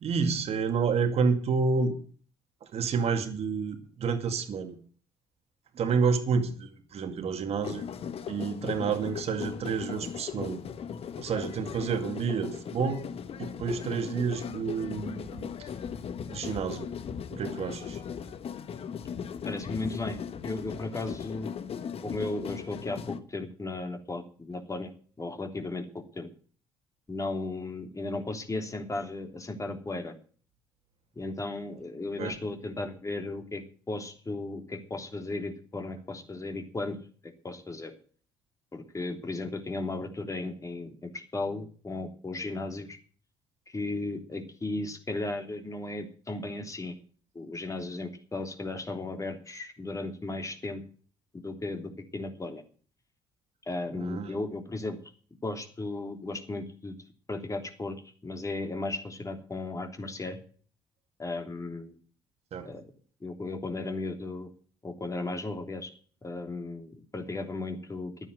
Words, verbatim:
E isso é, no- é quando estou assim mais de, durante a semana. Também gosto muito de, por exemplo, ir ao ginásio e treinar nem que seja três vezes por semana. Ou seja, tento fazer um dia de futebol e depois três dias de, de ginásio. O que é que tu achas? Parece-me muito bem. Eu, eu, por acaso, como eu, eu estou aqui há pouco tempo na, na, Pol- na Polónia, ou relativamente pouco tempo, não, ainda não consegui assentar, assentar a poeira. E então eu ainda Ok. estou a tentar ver o que é que posso, o que é que posso fazer e de que forma é que posso fazer e quanto é que posso fazer. Porque, por exemplo, eu tinha uma abertura em, em, em Portugal com, com os ginásios que aqui se calhar não é tão bem assim. Os ginásios em Portugal se calhar estavam abertos durante mais tempo do que, do que aqui na Polónia. Um, Hum, eu, eu, por exemplo, gosto, gosto muito de, de praticar desporto, mas é, é mais relacionado com artes marciais. Um, certo. eu, eu, quando era miúdo, ou quando era mais novo, aliás, um, praticava muito kick-